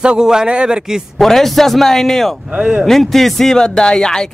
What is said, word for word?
isagu waana eberkiis war heestaas ma hayniyo nintiisiiba daayacay